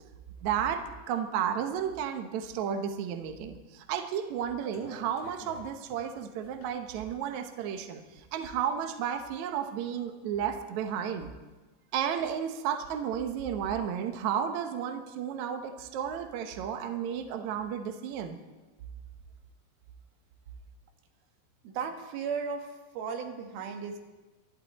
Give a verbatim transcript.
That comparison can distort decision making. I keep wondering how much of this choice is driven by genuine aspiration and how much by fear of being left behind. And in such a noisy environment, how does one tune out external pressure and make a grounded decision? That fear of falling behind is